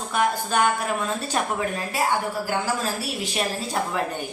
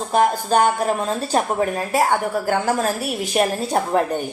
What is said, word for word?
సుధాకరమునందు చెప్పబడిన, అంటే అదొక గ్రంథమునందు ఈ విషయాలన్నీ చెప్పబడ్డాయి.